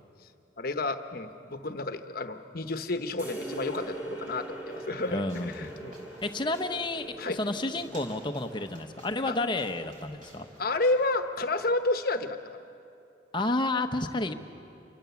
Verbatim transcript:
あれが、うん、僕の中であのにじゅっせいき少年で一番良かったところかなと思ってます、うん、えちなみに、はい、その主人公の男の子いるじゃないですか、あれは誰だったんですか？あれは唐沢寿明だったから。ああ確かに